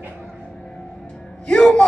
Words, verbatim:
You